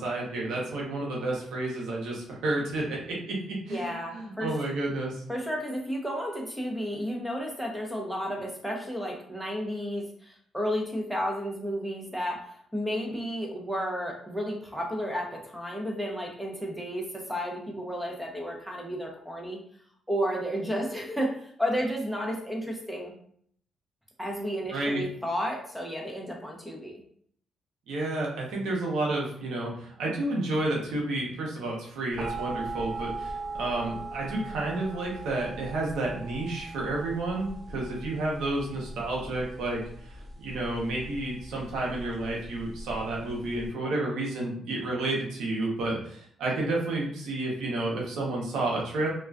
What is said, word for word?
side here. That's, like, one of the best phrases I just heard today. Yeah, for Oh sh my goodness. for sure, 'cause if you go onto Tubi, you notice that there's a lot of especially, like, nineties, early two thousands movies that maybe were really popular at the time, but then, like, in today's society, people realize that they were kind of either corny or they're just or they're just not as interesting as we initially Right. thought, so, yeah, they end up on Tubi. Yeah, I think there's a lot of, you know I do enjoy that Tubi first of all, it's free, that's wonderful, but, um, I do kind of like that it has that niche for everyone, 'cause if you have those nostalgic, like, you know, maybe sometime in your life you saw that movie and for whatever reason it related to you, but I can definitely see if, you know, if someone saw a trip